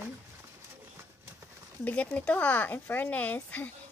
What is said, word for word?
Bigat nito ha, in fairness.